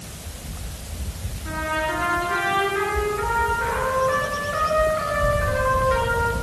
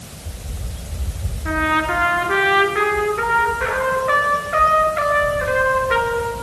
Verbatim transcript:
(no speech)